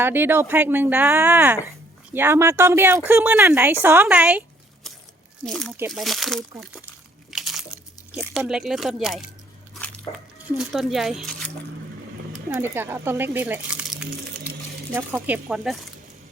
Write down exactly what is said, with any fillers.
เอาดีโดแพ็คหนึ่งด้าอย่าเอามากองเดียวคือมื้อนั้นใดสองใดนี่มาเก็บใบมะกรูดก่อนเก็บต้นเล็กหรือต้นใหญ่มันต้นใหญ่เอาดีกว่าเอาต้นเล็กดีเลยเดี๋ยวเขาเก็บก่อนเด้อ